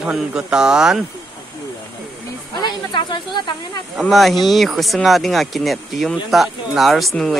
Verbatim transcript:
Hon gotan. Ama hi khusanga dinga kinep pium ta nars nu